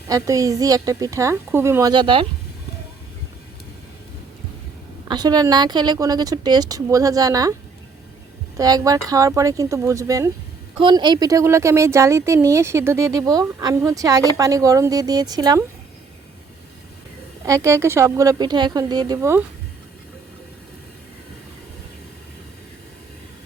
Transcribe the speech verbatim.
এত ইজি একটা পিঠা, খুবই মজাদার। আসলে না খেলে কোনো কিছু টেস্ট বোঝা যায় না, তো একবার খাওয়ার পরে কিন্তু বুঝবেন। এখন এই পিঠাগুলোকে আমি জালিতে নিয়ে সিদ্ধ দিয়ে দিব। আমি হচ্ছে আগেই পানি গরম দিয়ে দিয়েছিলাম। একে একে সবগুলো পিঠা এখন দিয়ে দিব।